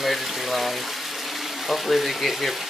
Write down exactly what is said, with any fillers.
emergency lines. Hopefully they get here